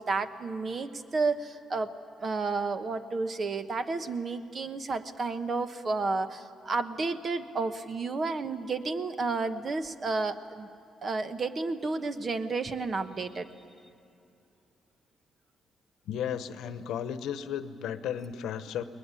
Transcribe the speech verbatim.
that makes the uh, uh, what to say, that is making such kind of uh, updated of you and getting uh, this uh, uh, getting to this generation and updated. Yes, and colleges with better infrastructure